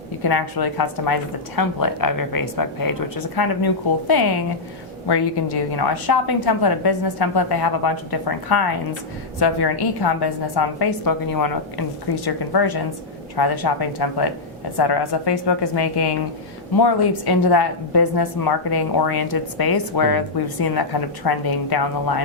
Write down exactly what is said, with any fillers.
you can actually customize the template of your Facebook page, which is a kind of new cool thing where you can do, you know, a shopping template, a business template. They have a bunch of different kinds. So if you're an e-com business on Facebook and you want to increase your conversions, try the shopping template, et cetera. So Facebook is making more leaps into that business marketing oriented space where we've seen that kind of trending down the line.